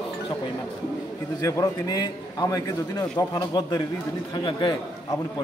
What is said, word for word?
সকইমান কিন্তু যে পর তিনি আমাকে যদি দফানো গদ্দারি যদি থাকা গায়ে আপনি